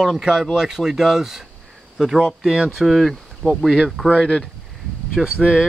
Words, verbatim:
Bottom cable actually does the drop down to what we have created just there.